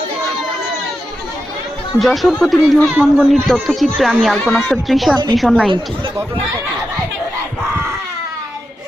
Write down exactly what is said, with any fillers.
যশোর প্রতিনিধি ওসমান গনির তথ্যচিত্রে আমি আলপনা Akter Trisha, mission ninety.